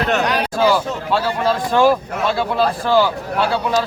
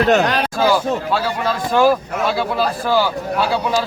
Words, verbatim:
Paga pun harus, paga pun harus, paga pun harus.